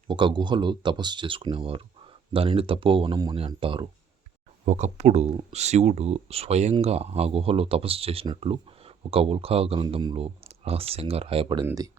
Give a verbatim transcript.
ఒక గుహలో తపస్సు చేసుకునేవారు. దానిని తపోవనం అని అంటారు. ఒకప్పుడు శివుడు స్వయంగా ఆ గుహలో తపస్సు చేసినట్లు ఒక ఉల్కా గ్రంథంలో రహస్యంగా రాయబడింది.